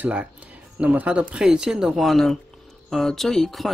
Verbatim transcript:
起来。那么它的配件的话呢，呃，这一块